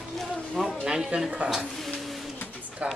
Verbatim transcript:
Oh, now you're gonna cry. It's caught.